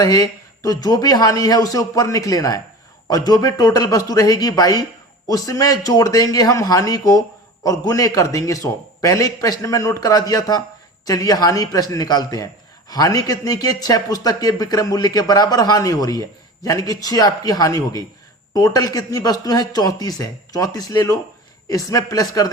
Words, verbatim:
रहे तो जो भी हानि है उसे ऊपर लिख लेना है, और जो भी टोटल वस्तु रहेगी बाई उसमें जोड़ देंगे हम हानि को और गुने कर देंगे सौ। पहले एक प्रश्न में नोट करा दिया था। चलिए हानि प्रश्न निकालते हैं। हानि कितनी की है? छह पुस्तक के विक्रय मूल्य के बराबर हानि हो रही है, यानी कि छह आपकी हानि हो गई। टोटल कितनी वस्तु है? चौंतीस है, चौंतीस ले लो, इसमें प्लस कर